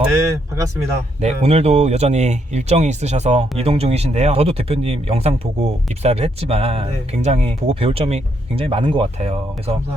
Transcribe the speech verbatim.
네, 반갑습니다. 네, 네, 오늘도 여전히 일정이 있으셔서 네. 이동 중이신데요. 저도 대표님 영상 보고 입사를 했지만 네. 굉장히 보고 배울 점이 굉장히 많은 것 같아요. 그래서 감사합니다.